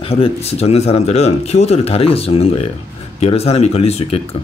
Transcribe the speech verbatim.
하루에 적는 사람들은 키워드를 다르게 해서 적는 거예요. 여러 사람이 걸릴 수 있게끔.